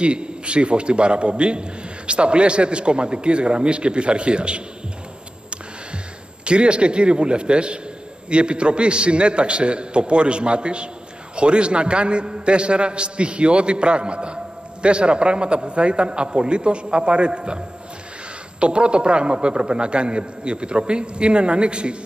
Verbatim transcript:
ψήφο στην παραπομπή στα πλαίσια της κομματικής γραμμής και πειθαρχίας. Κυρίες και κύριοι βουλευτές, η Επιτροπή συνέταξε το πόρισμά της χωρίς να κάνει τέσσερα στοιχειώδη πράγματα. Τέσσερα πράγματα που θα ήταν απολύτως απαραίτητα. Το πρώτο πράγμα που έπρεπε να κάνει η Επιτροπή είναι να ανοίξει